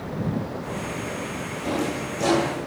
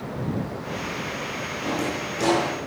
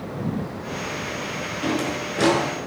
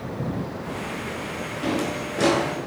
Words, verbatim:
(no speech)